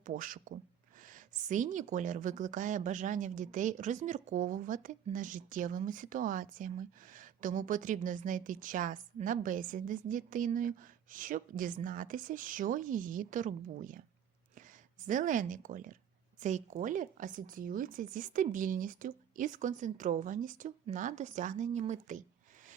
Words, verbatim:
пошуку. Синій колір викликає бажання в дітей розмірковувати над життєвими ситуаціями, тому потрібно знайти час на бесіди з дитиною, щоб дізнатися, що її турбує. Зелений колір. Цей колір асоціюється зі стабільністю і сконцентрованістю на досягненні мети.